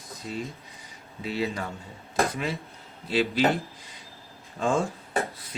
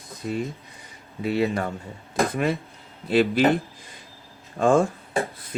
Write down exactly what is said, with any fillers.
C D ये नाम है, तो इसमें ए बी और सी